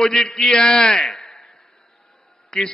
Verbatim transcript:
Deposit की है।